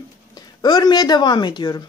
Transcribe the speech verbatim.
Örmeye devam ediyorum.